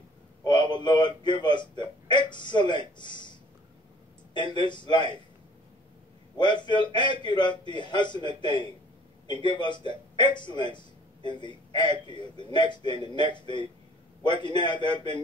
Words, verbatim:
Oh, our Lord, give us the excellence in this life. Well, feel accurate the hasanah thing, and give us the excellence in the accurate, the next day and the next day. What you now have been